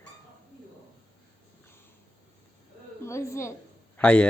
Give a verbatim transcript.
Mısır. Hayır.